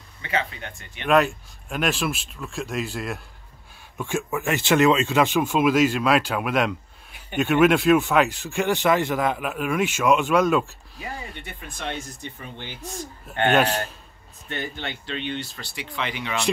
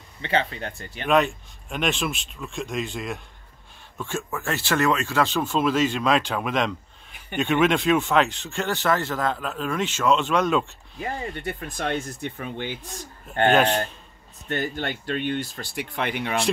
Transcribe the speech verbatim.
McCaffrey, that's it, yeah. Right, and there's some, look at these here. Look at, I tell you what, you could have some fun with these in my town with them. You could win a few fights. Look at the size of that. They're only short as well, look. Yeah, they're different sizes, different weights. Uh, yes. They're, like, they're used for stick fighting around. Stick